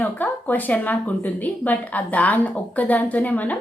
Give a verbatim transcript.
ఒక question mark ఉంటుంది. But దాని ఒక్క దాంతోనే మనం